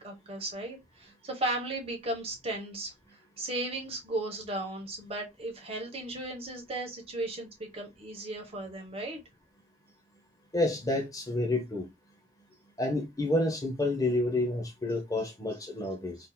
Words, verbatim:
occurs, right? So family becomes tense, savings goes down, but if health insurance is there, situations become easier for them, right? Yes, that's very true. And even a simple delivery in hospital costs much nowadays.